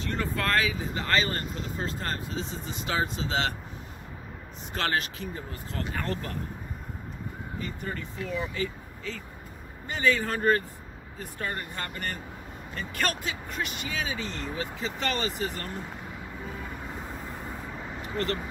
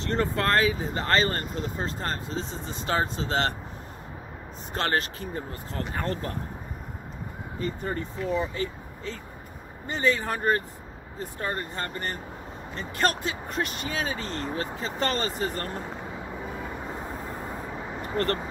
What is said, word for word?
unified the island for the first time. So this is the starts of the Scottish kingdom. It was called Alba. eight thirty-four, eight, eight, mid eight hundreds, this started happening. And Celtic Christianity with Catholicism was a